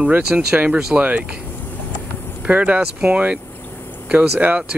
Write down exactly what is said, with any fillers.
Richland Chambers Lake. Paradise Point goes out to